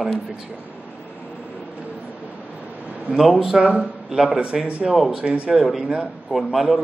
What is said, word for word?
para infección. No usar la presencia o ausencia de orina con mala organización